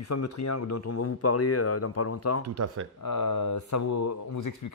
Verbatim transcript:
du fameux triangle dont on va vous parler euh, dans pas longtemps. Tout à fait. Euh, ça vous, on vous explique.